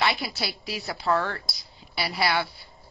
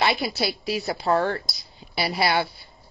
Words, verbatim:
I can take these apart and have